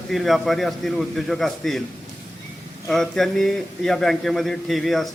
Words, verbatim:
व्यापारी असतील, उद्योजक असतील, त्यांनी या बँकेमध्ये ठेवी असतील